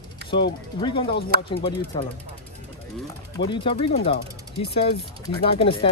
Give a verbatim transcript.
So Rigondal's watching. What do you tell him? Hmm? What do you tell Rigondal? He says he's not going to stand.